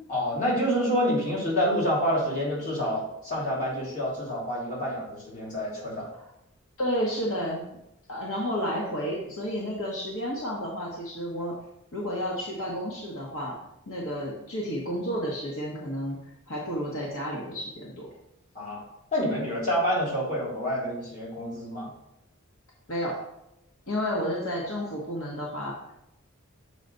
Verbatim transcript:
哦，那就是说你平时在路上花的时间，就至少上下班就需要至少花一个半小时时间在车上。对，是的，呃，然后来回，所以那个时间上的话，其实我如果要去办公室的话，那个具体工作的时间可能还不如在家里的时间多。啊，那你们比如加班的时候会有额外的一些工资吗？没有，因为我是在政府部门的话，